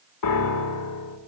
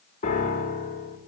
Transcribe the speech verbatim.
(no speech)